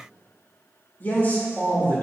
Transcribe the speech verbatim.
Yes, all the